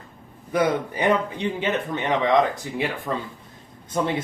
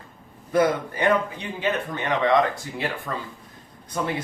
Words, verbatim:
The you can get it from antibiotics. You can get it from something